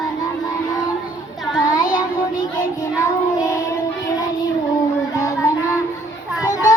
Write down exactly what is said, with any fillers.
ತಾಯ ಮುಡಿಗೆ ದಿನವೂ ಏರುತ್ತಿರಲಿ ಹೂದವನ